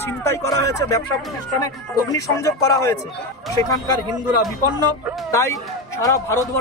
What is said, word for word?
ছিনতাই করা হয়েছে, ব্যবসা প্রতিষ্ঠানে অগ্নিসংযোগ করা হয়েছে, সেখানকার হিন্দুরা বিপন্ন। তাই সারা ভারতবর্ষ